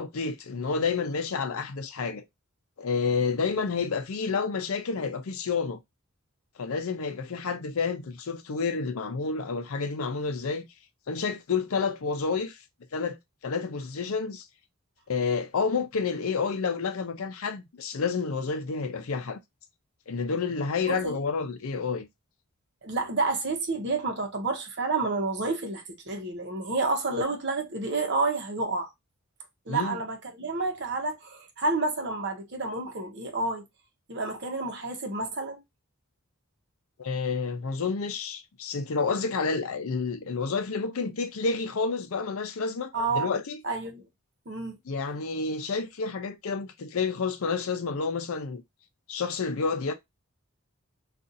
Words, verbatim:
ابديت ان هو دايما ماشي على احدث حاجه. آه، دايما هيبقى فيه لو مشاكل هيبقى فيه صيانه، فلازم هيبقى في حد فاهم في السوفت وير اللي معمول او الحاجه دي معموله ازاي. فانا شايف دول ثلاث وظائف بثلاث ثلاثه بوزيشنز. اه أو ممكن الاي اي لو لغى مكان حد، بس لازم الوظائف دي هيبقى فيها حد، ان دول اللي هيراجعوا أساسي. ورا الاي اي. لا ده اساسي، ديت ما تعتبرش فعلا من الوظائف اللي هتتلغي، لان هي اصلا لو اتلغت الاي اي هيقع. لا انا امم بكلمك على هل مثلا بعد كده ممكن الاي اي يبقى مكان المحاسب مثلا. آه ما اظنش، بس انت لو قصدك على ال ال الوظائف اللي ممكن تتلغي خالص بقى ملهاش لازمه اه دلوقتي، ايوه. امم يعني شايف في حاجات كده ممكن تتلغي خالص ملهاش لازمه، اللي هو مثلا الشخص اللي بيقعد